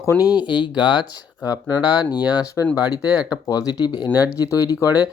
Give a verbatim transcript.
যখনই এই গাছ আপনারা নিয়ে আসবেন বাড়িতে একটা পজিটিভ এনার্জি তৈরি করে